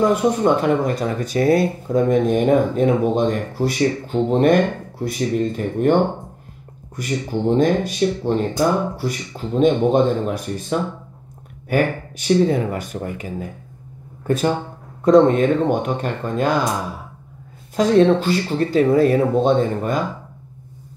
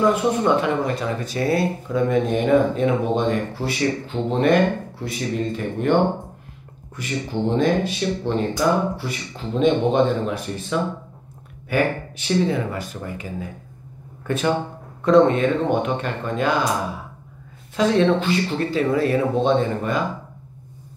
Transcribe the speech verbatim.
소수 나타내보라 했잖아, 그치? 그러면 얘는 얘는 뭐가 돼? 구십구분의 구십일 되고요. 구십구분의 십구니까 구십구분의 뭐가 되는 거 할 수 있어? 백십이 되는 거 할 수가 있겠네. 그쵸? 그러면 얘를 그럼 어떻게 할 거냐? 사실 얘는 구십구이기 때문에 얘는 뭐가 되는 거야?